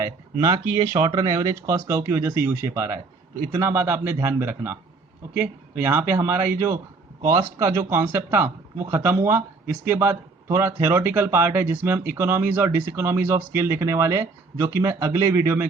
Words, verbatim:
है, ना कि ये short run average cost curve की वजह से यू शेप आ रहा है। तो इतना बात आपने ध्यान में रखना। ओके, तो यहाँ पे हमारा ये जो कॉस्ट का जो कॉन्सेप्ट था वो खत्म हुआ। इसके बाद थोड़ा थ्योरेटिकल पार्ट है जिसमें हम इकोनॉमीज और डिसइकोनॉमीज ऑफ स्केल देखने वाले हैं, जो कि मैं अगले वीडियो में